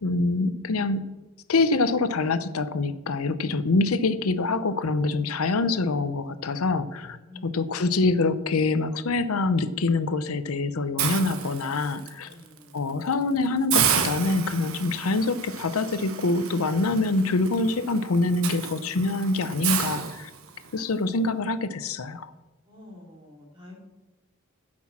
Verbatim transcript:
음 그냥 스테이지가 서로 달라지다 보니까 이렇게 좀 움직이기도 하고 그런 게 좀 자연스러운 것 같아서 저도 굳이 그렇게 막 소외감 느끼는 것에 대해서 연연하거나 어 서운해하는 것보다는 그냥 좀 자연스럽게 받아들이고 또 만나면 즐거운 시간 보내는 게 더 중요한 게 아닌가 스스로 생각을 하게 됐어요. 어 다행